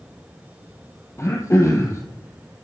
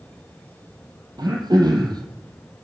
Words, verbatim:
(no speech)